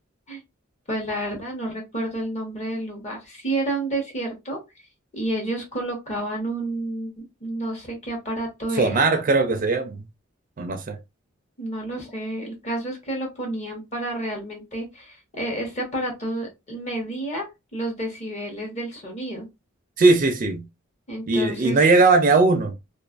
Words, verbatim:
Pues la verdad no recuerdo el nombre del lugar. Sí era un desierto y ellos colocaban un, no sé qué aparato era, Sonar creo que se llama. No, no sé. no lo sé. El caso es que lo ponían para realmente, eh, este aparato medía los decibeles del sonido. Sí, sí, sí. Y, y no Entonces, llegaba ni a uno.